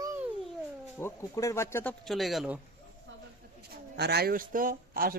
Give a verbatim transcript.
ও কুকুরের বাচ্চা তো চলে গেল, আর আয়ুষ তো আসবে।